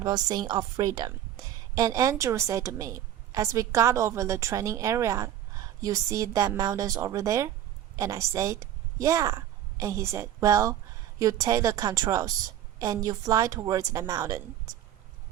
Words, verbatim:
thing of freedom. And Andrew said to me, as we got over the training area, you see that mountains over there? And I said, yeah. And he said, well, you take the controls and you fly towards the mountains.